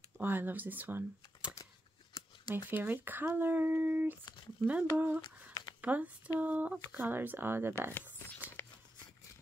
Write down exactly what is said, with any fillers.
Oh, I love this one. My favorite colors. Remember, pastel colors are the best.